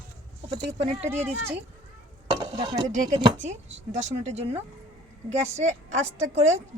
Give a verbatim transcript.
উপর থেকে পনিরটা দিয়ে দিচ্ছি, আপনাদের ঢেকে দিচ্ছি দশ মিনিটের জন্য। গ্যাসে আস্তে করে